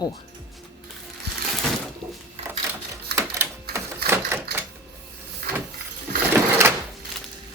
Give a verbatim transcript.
О.